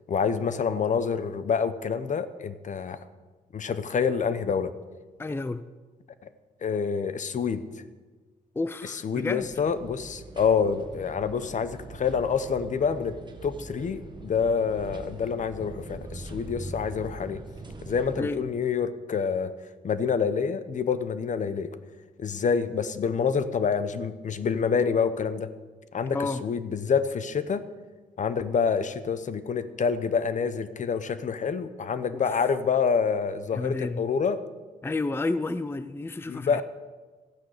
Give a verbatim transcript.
وعايز مثلا مناظر بقى والكلام ده، انت مش هتتخيل انهي دولة. اي دوله؟ آه، السويد. اوف، السويد يا بجد؟ اسطى، بص اه انا بص عايزك تتخيل، انا اصلا دي بقى من التوب ثلاثة. ده ده اللي انا عايز اروحه فعلا، السويد يا اسطى عايز اروح عليه. زي ما انت بتقول ليه؟ نيويورك آه، مدينه ليليه، دي برضو مدينه ليليه. ازاي؟ بس بالمناظر الطبيعيه، مش مش بالمباني بقى والكلام ده. عندك اه. السويد بالذات في الشتاء، عندك بقى الشتاء لسه بيكون التلج بقى نازل كده وشكله حلو. عندك بقى اوف، عارف بقى ظاهرة جمدان. الأورورا. ايوه ايوه ايوه، اللي نفسي اشوفها دي فعلا. بقى